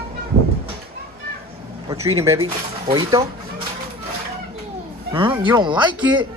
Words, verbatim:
What you eating, baby? Pollito? Hmm? You don't like it?